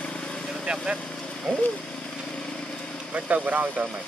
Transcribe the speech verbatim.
Nó đẹp đấy. Mấy tao vào đâu tao mày.